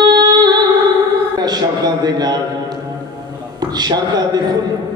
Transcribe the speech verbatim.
Şarkılar dinler. Şarkılar dinler.